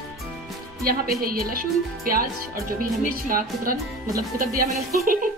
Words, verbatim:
यहाँ पे है ये लहसुन, प्याज और जो भी हमने छिला कुतरन मतलब कुतर दिया मैंने उसको